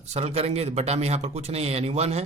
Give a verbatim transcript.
सरल करेंगे, बटा में यहाँ पर कुछ नहीं है यानी वन है,